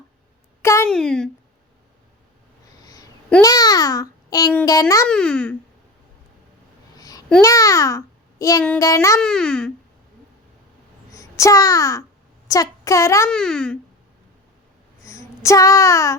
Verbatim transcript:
கண். ஞ எங்கனம். ஞ எங்கனம். ச சக்கரம். ச